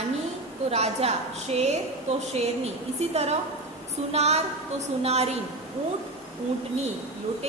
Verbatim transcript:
रानी तो राजा, शेर तो शेरनी। इसी तरह सुनार तो सुनारीन, ऊँट ऊँटनी, लोटे